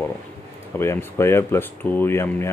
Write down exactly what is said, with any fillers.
போகிறோம். அப்போ M square plus two M